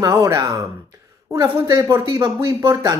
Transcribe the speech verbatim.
Ahora, una fuente deportiva muy importante.